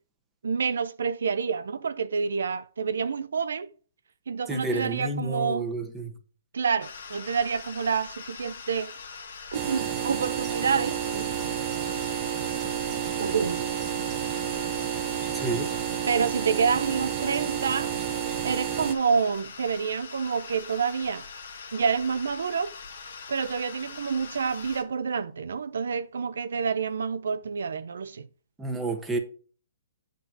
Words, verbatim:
menospreciaría, ¿no? Porque te diría, te vería muy joven y entonces Sí, no te te diré daría niño o como, algo así. claro, no te daría como las suficientes oportunidades. Sí, Pero si te quedas en los treinta, eres como, te verían como que todavía ya eres más maduro, pero todavía tienes como mucha vida por delante, ¿no? Entonces como que te darían más oportunidades, no lo sé. mm, ok.